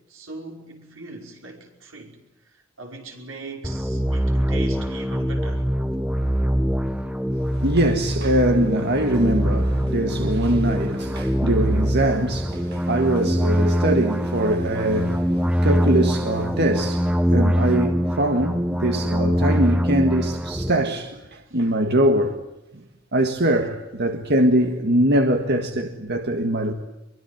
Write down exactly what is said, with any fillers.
so it feels like a treat, uh, which makes it taste even better. Yes, and I remember this one night during exams, I was uh, studying for a calculus uh, test, and I found this uh, tiny candy stash in my drawer. I swear that candy never tasted better in my life.